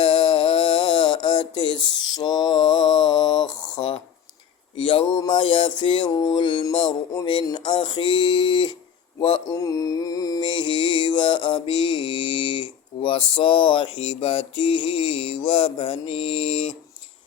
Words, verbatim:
الصاخة يوم يفر المرء من أخيه وأمه وأبيه وصاحبته وبنيه